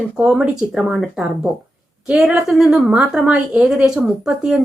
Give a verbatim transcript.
Comedy ചിത്രമാണ് turbo. കേരളത്തിൽ നിന്നും മാത്രമായി ഏകദേശം മുപ്പത്തിയഞ്ച്